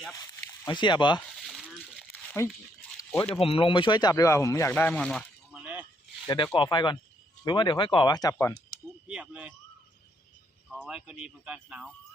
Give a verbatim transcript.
หอยเสียบเหรอเฮ้ยโอ๊ยเดี๋ยวผมลงไปช่วยจับดีกว่าผมอยากได้มันว่ะลงมาเลยเดี๋ยวเดี๋ยวก่อไฟก่อนหรือว่าเดี๋ยวค่อยก่อวะจับก่อนเทียบเลยก่อไว้ก็ดีเป็นการหนาว